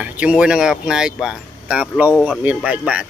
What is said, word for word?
ជាមួយនឹងផ្នែកបាទតាបឡូអត់មានបែកបាក់